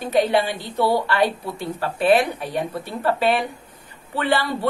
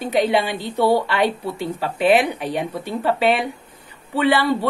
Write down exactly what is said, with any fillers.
Kailangan dito ay puting papel. Ayan, puting papel. Pulang